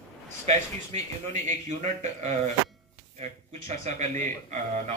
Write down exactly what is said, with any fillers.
specially इसमें इन्होंने एक यूनिट कुछ अर्सा पहले